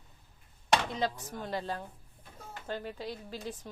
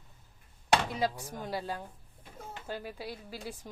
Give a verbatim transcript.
ilaps mo na lang. Try mo ito, ibilis mo.